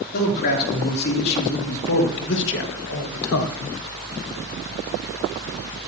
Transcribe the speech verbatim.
Contrasting, we see that she's looking forward to this chapter all the time.